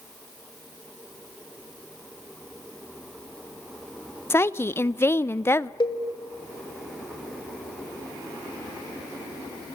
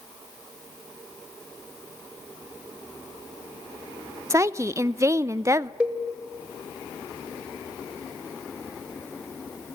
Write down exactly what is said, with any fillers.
Psyche in vain endeavor.